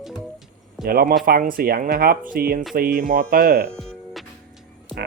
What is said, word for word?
เดี๋ยวเรามาฟังเสียงนะครับ ซี เอ็น ซี มอเตอร์อ่ะ